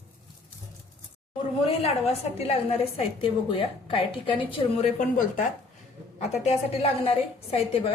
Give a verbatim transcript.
मुरमुरे लाडवासाठी लागणारे साहित्य बघूया. काही ठिकाणी चिरमुरे पण बोलतात. आता त्यासाठी लागणारे साहित्य बघा.